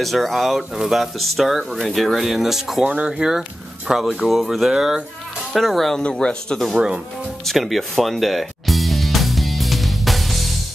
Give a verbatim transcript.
Guys are out. I'm about to start. We're going to get ready in this corner here. Probably go over there and around the rest of the room. It's going to be a fun day.